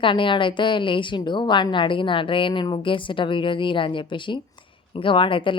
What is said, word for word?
కానీ ఆడైతే లేచిండు. వాడిని అడిగిన, రే నేను ముగ్గేసేట వీడియో తీయరా అని చెప్పేసి. ఇంకా వాడైతే